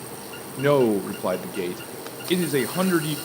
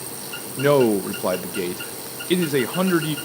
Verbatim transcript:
No, replied the gate. It is a hundred